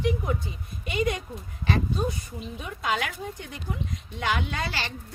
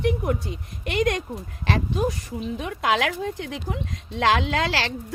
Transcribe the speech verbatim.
Testing করছি। এই দেখুন এত সুন্দর কালার হয়েছে, দেখুন লাল লাল একদম